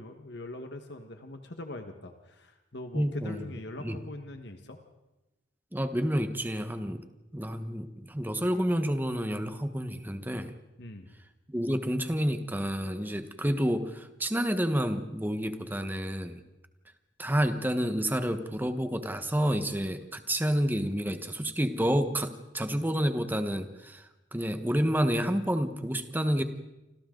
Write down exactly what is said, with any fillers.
여- 연락을 했었는데 한번 찾아봐야겠다. 너 뭐 그러니까 걔들 중에 연락하고 음. 있는 애 있어? 아, 몇 명 있지. 한, 난, 한 여섯, 일곱 명 정도는 연락하고는 있는데, 음, 뭐 우리가 동창이니까, 이제, 그래도 친한 애들만 모이기보다는, 다 일단은 의사를 물어보고 나서 이제 같이 하는 게 의미가 있죠. 솔직히 너 가- 자주 보는 애보다는 그냥 오랜만에 한 번 보고 싶다는 게